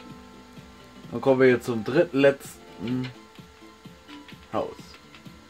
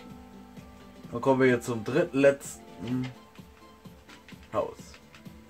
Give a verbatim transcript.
Dann kommen wir jetzt zum drittletzten Haus.